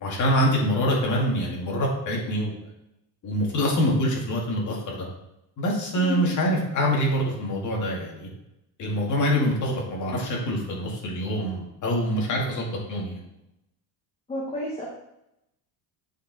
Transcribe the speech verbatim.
وعشان أنا عندي المرارة كمان يعني المرارة بتاعتني و والمفروض أصلًا ما آكلش في الوقت المتأخر ده، بس مش عارف أعمل إيه برضه في الموضوع ده، يعني الموضوع معايا بيبقى متلخبط ما باعرفش آكل في نُص اليوم، أو مش عارف أضبّط يومي يعني. هو كويس أوي.